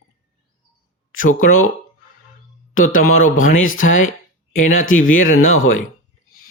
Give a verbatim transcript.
છોકરો તો તમારો ભાણેજ થાય એનાથી વેર ન હોય,